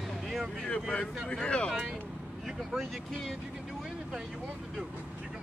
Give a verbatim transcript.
D M V, baby. You can bring your kids. You can do anything you want to do. You can